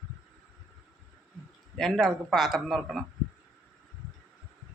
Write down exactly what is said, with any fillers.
രണ്ടാൾക്ക് പാത്രം തുറക്കണം.